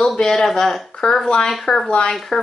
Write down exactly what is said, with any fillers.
little bit of a curve line, curve line, curve